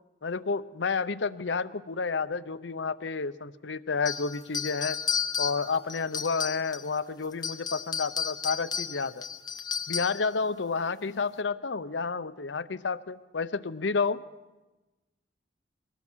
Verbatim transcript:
मैं देखो, मैं अभी तक बिहार को पूरा याद है, जो भी वहाँ पे संस्कृत है, जो भी चीजें हैं और अपने अनुभव हैं वहाँ पे, जो भी मुझे पसंद आता था सारा चीज याद है। बिहार जाता हूँ तो वहाँ के हिसाब से रहता हूँ, यहाँ हूँ तो यहाँ के हिसाब से। वैसे तुम भी रहो।